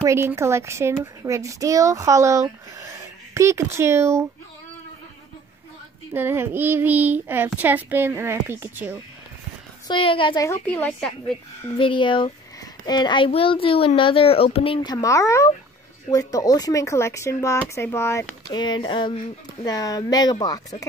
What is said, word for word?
Radiant Collection, Registeel, Holo, Pikachu. Then I have Eevee, I have Chespin, and I have Pikachu. So yeah, guys, I hope you liked that vi video. And I will do another opening tomorrow with the Ultimate Collection box I bought and um, the Mega box, okay?